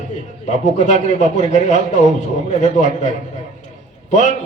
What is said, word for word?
બાપુ કથા કરી બપોરે ઘરે હાલતા હોઉં છું, હમણાં થતો હાલતા પણ